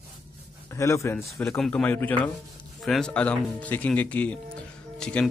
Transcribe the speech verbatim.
Hello friends, welcome to my YouTube channel. Friends, आज हम सीखेंगे कि चिकन